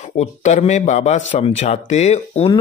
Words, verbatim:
उत्तर में बाबा समझाते उन